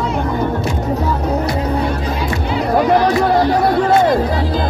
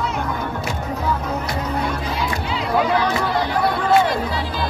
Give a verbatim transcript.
Oke,